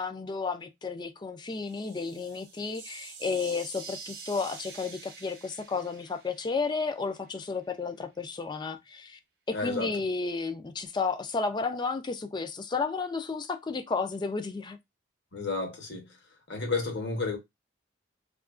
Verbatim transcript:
ando a mettere dei confini, dei limiti e soprattutto a cercare di capire questa cosa mi fa piacere o lo faccio solo per l'altra persona. E Eh, esatto. quindi ci sto sto lavorando anche su questo. Sto lavorando su un sacco di cose devo dire. Esatto, sì. Anche questo comunque